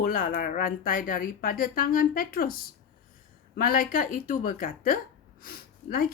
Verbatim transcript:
lah rantai daripada tangan Petrus. Malaikat itu berkata, lagi